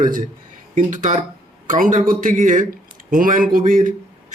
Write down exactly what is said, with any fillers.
হয়েছে, কিন্তু তার কাউন্টার করতে গিয়ে হুমায়ুন কবির